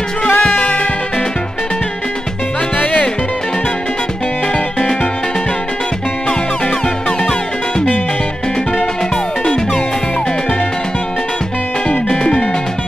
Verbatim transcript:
(no speech)